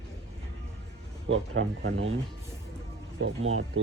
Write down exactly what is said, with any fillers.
พวกทำขนมพวกหม้อตุ